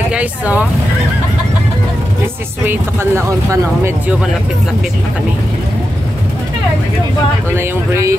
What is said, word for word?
Guys, no? This is way to Canlaon pa, no? Medyo malapit-lapit na kami. Ito na yung bridge.